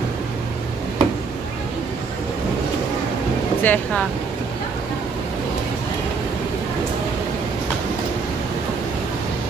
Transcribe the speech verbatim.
cecha.